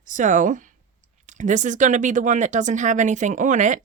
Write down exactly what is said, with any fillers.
So this is going to be the one that doesn't have anything on it.